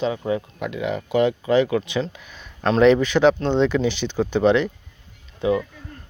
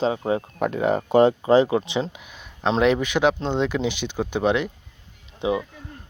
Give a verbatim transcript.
তারা ক্রয় পার্টিরা ক্রয় ক্রয় করছেন, আমরা এই বিষয়টা আপনাদেরকে নিশ্চিত করতে পারি। তো